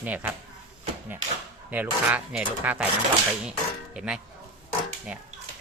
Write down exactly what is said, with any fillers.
เนี่ยครับเนี่ยเนี่ยลูกค้าเนี่ยลูกค้าใส่น้ำร่องไปอย่างนี้เห็นไหมเนี่ย